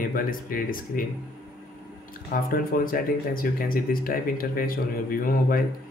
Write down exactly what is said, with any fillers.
enable split screen. After phone settings, as you can see this type interface on your Vivo mobile.